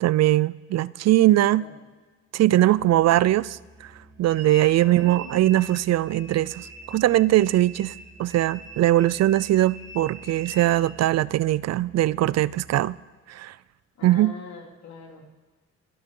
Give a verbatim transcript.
también la China. Sí, tenemos como barrios donde ahí mismo hay una fusión entre esos. Justamente el ceviche, es- o sea, la evolución ha sido porque se ha adoptado la técnica del corte de pescado. Ujú. Ah, claro.